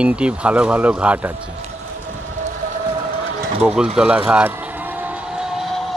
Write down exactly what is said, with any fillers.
তিনটি ভালো ভালো ঘাট আছে, বকুলতলা ঘাট,